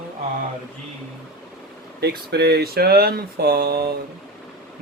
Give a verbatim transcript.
R G expression for